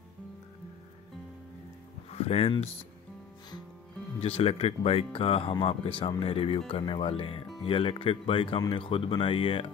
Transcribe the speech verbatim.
Friends, जिस electric bike का हम आपके सामने रिव्यू करने वाले हैं, ये इलेक्ट्रिक बाइक हमने खुद बनाई है।